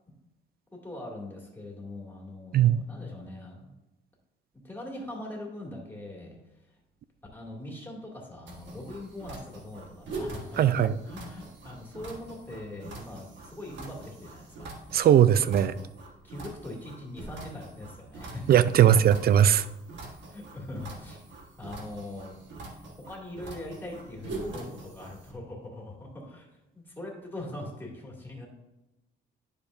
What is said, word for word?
ことはあるんですけれども、あの、うん。なんでしょうね、手軽にはまれる分だけ、あのミッションとかさ、あのログインボーナスとかどうのとかさ、はいはい。あのそういうものって今すごい奪ってきてるじゃないですか。そうですね。気づくといちにちに、さんじかんやってるんですよね。やってます、やってます。あの他にいろいろやりたいっていうふうに思うことがあるとそれってどうなのっていう気持ちになる。